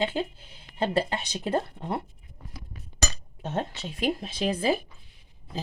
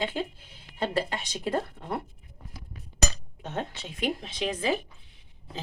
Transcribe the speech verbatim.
تاخد. هبدا احشي كده اهو اهو، شايفين محشيه ازاي؟